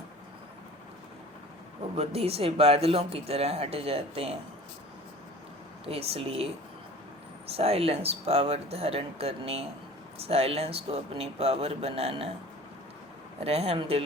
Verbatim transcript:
वो बुद्धि से बादलों की तरह हट जाते हैं। तो इसलिए साइलेंस पावर धारण करनी है, साइलेंस को अपनी पावर बनाना, रहम दिल